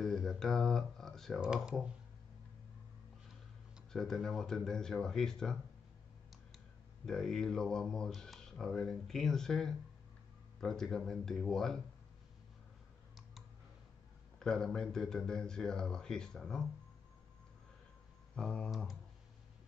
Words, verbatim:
desde acá hacia abajo, o sea, tenemos tendencia bajista. De ahí lo vamos a ver en quince, prácticamente igual, claramente tendencia bajista, ¿no? Uh,